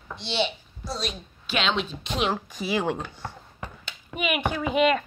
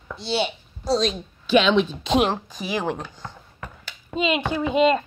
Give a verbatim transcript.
Yeah, oh my god, we can count two. And yeah, until we have